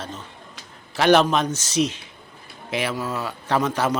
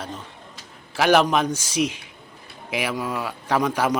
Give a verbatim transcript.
ano, kalamansi. Kaya uh, tamang-tama